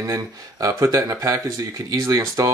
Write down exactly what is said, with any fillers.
and then uh, put that in a package that you can easily install.